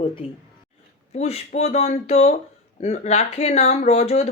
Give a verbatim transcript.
পুষ্পদন্ত রাখে নাম রজত